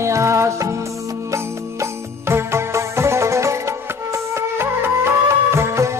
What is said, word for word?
আসি।